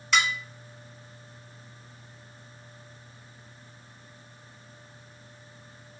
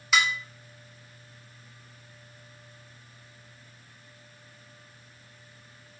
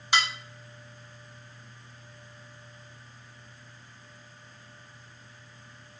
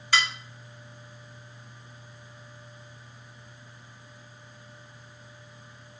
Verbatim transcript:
(no speech)